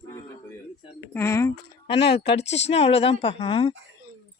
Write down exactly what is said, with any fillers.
ம் ஆனால் அது கடிச்சிச்சுன்னா அவ்வளோதான்ப்பா.